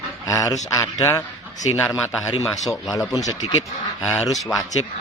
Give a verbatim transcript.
harus ada sinar matahari masuk, walaupun sedikit harus wajib